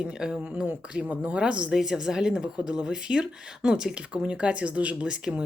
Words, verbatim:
Ну, крім одного разу, здається, взагалі не виходила в ефір, ну, тільки в комунікації з дуже близькими